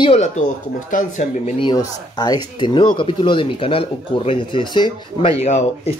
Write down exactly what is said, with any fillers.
Y hola a todos, ¿cómo están? Sean bienvenidos a este nuevo capítulo de mi canal Ocurrencias T D C. Me ha llegado este